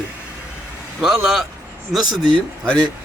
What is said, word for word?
Valla nasıl diyeyim? Hani